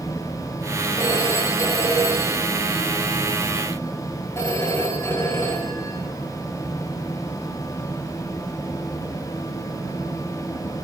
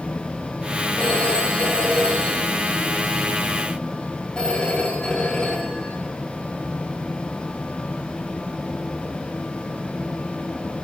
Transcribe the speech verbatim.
(no speech)